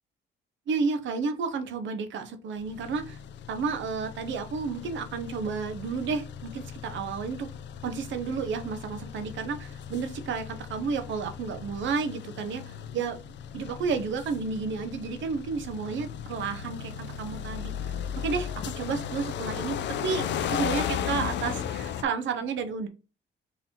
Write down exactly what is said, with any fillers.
Iya iya, kayaknya aku akan coba deh, Kak, setelah ini. Karena pertama, eee, tadi aku mungkin akan coba dulu deh, mungkin sekitar awal-awal ini untuk konsisten dulu ya masak-masak tadi. Karena bener sih kayak kata kamu ya, kalau aku nggak mulai gitu kan ya, ya hidup aku ya juga kan gini-gini aja. Jadi kan mungkin bisa mulainya perlahan kayak kata kamu tadi. Oke deh, aku coba dulu setelah ini. Tapi sebenarnya ya, Kak, atas saran-sarannya dan ud